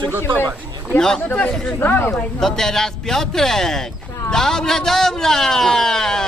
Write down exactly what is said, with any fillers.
przygotować. No, to teraz Piotrek. Dobra, dobra.